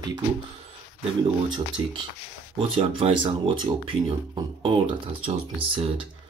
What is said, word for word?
people. Let me know what your take, what's your advice, and what's your opinion on all that has just been said